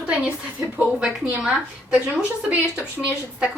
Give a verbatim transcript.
Tutaj niestety połówek nie ma, także muszę sobie jeszcze przymierzyć taką